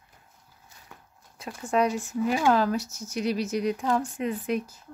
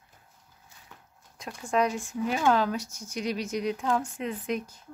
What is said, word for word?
Çok güzel resimleri varmış. Cicili bicili, tam sizlik.